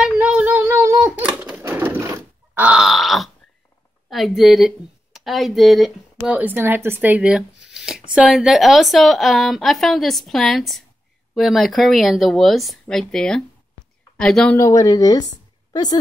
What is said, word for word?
No, no, no, no. Ah, I did it. I did it. Well, it's going to have to stay there. So the, also, um, I found this plant where my coriander was, right there. I don't know what it is, but it's a